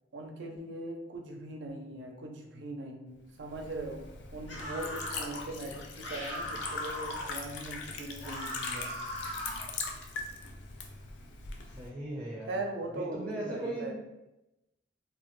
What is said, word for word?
उनके लिए कुछ भी नहीं है, कुछ भी नहीं। समझ रहे हो? उन वो उनके मैटर की तरह है, इसके लिए वो स्वयं उनकी फीलिंग दे दीजिए। सही है यार। खैर वो तो तुमने ऐसा कोई